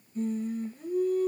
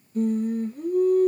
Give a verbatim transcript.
Mm-hmm.